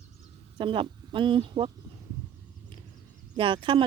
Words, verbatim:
สำหรับมันพวกอยากเข้ามา